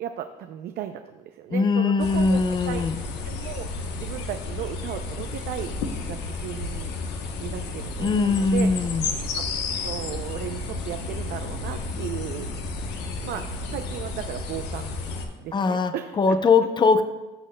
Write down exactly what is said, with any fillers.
やっぱ多分見たいんだと思うんですようーね。そのどこの世界ん。にも自分たちの歌を届けたいが基準になっているとうー思うので、ん。あ、それに沿ってやってるんだろうなっていう、まあ、最近はだから傍観ですね。ああ、こう、とうとう